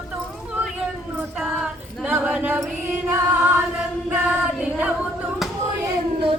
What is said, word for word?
ತುಂಬು ಎನ್ನುತ್ತ ನವನವೀನ ಆನಂದ ದಿನವು ತುಂಬು ಎನ್ನುತ್ತ